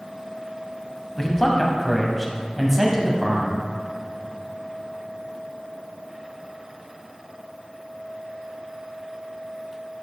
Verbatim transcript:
But he plucked up courage and said to the farmer,